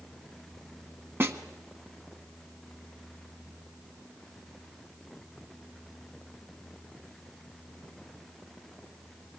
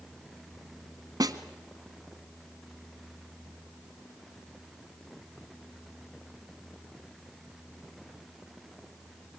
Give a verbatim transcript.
(no speech)